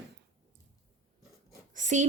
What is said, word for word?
C